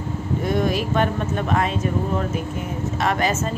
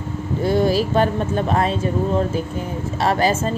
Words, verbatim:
एक बार मतलब आएँ ज़रूर और देखें। आप ऐसा नहीं